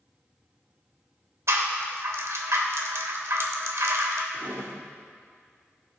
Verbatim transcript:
(no speech)